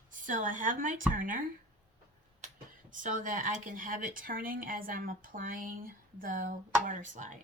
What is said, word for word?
So I have my turner so that I can have it turning as I'm applying the water slide.